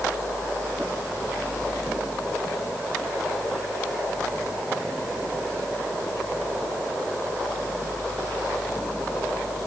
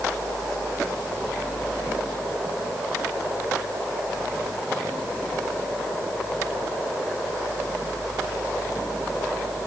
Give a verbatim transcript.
(no speech)